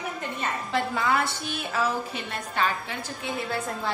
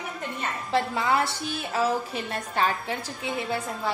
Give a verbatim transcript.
पद्माशी और खेलना स्टार्ट कर चुके हैं वह संगवारी।